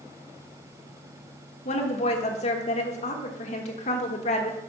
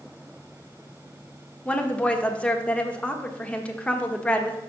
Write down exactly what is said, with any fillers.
One of the boys observed that it was awkward for him to crumble the bread with